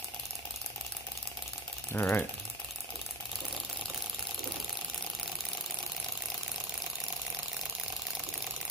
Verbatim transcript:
All right.